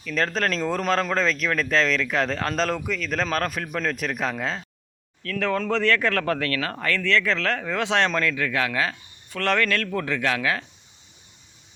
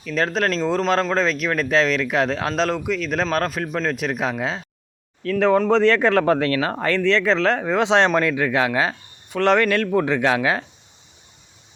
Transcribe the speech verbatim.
இந்த இடத்துல நீங்கள் ஒரு மரம் கூட வைக்க வேண்டிய தேவை இருக்காது. அந்த அளவுக்கு இதில் மரம் ஃபில் பண்ணி வச்சுருக்காங்க. இந்த ஒன்பது ஏக்கரில் பார்த்தீங்கன்னா ஐந்து ஏக்கரில் விவசாயம் பண்ணிகிட்ருக்காங்க. ஃபுல்லாகவே நெல் போட்டிருக்காங்க.